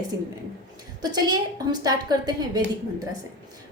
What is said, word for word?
इसी में। तो चलिए हम स्टार्ट करते हैं वैदिक मंत्र से।